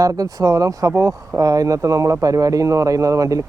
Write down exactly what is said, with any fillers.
എല്ലാവർക്കും സ്വാഗതം. അപ്പോൾ ഇന്നത്തെ നമ്മളെ പരിപാടി എന്ന് പറയുന്നത് വണ്ടിയിൽ